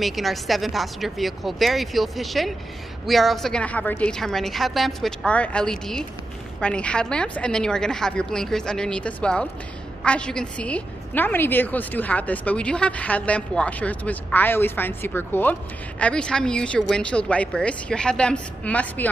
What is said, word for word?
making our seven passenger vehicle very fuel efficient. We are also going to have our daytime running headlamps, which are L E D running headlamps, and then you are going to have your blinkers underneath as well. As you can see, not many vehicles do have this, but we do have headlamp washers, which I always find super cool. Every time you use your windshield wipers, your headlamps must be on